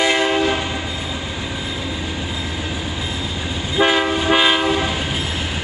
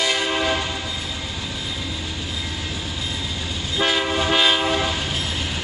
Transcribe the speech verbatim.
(no speech)